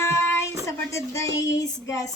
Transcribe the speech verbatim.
Guys, sa birthday guys,